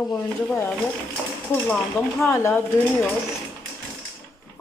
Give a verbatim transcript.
boyunca bayağı bir kullandım. Hala dönüyor.